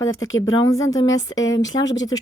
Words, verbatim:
wpada w takie brązy, natomiast y, myślałam, że będzie to już